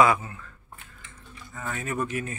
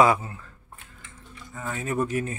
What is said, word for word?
Nah, ini begini.